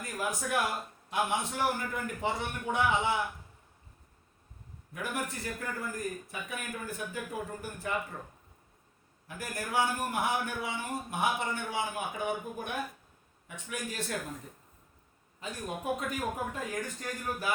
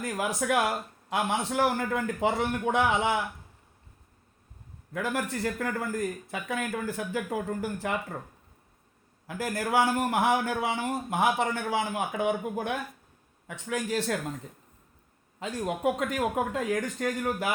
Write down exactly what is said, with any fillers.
అని వరుసగా ఆ మనసులో ఉన్నటువంటి పొరలను కూడా అలా గడమర్చి చెప్పినటువంటి చక్కనైనటువంటి సబ్జెక్ట్ ఒకటి ఉంటుంది చాప్టర్. అంటే నిర్వాణము, మహానిర్వాణము, మహాపరినిర్వాణము అక్కడ వరకు కూడా ఎక్స్ప్లెయిన్ చేశారు మనకి. అది ఒక్కొక్కటి ఒక్కొక్కటి ఏడు స్టేజ్లు దా